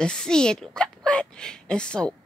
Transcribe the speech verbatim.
to see it. What? And so